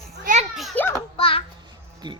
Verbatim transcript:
কি